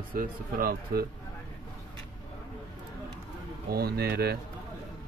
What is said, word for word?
sıfır altı O N R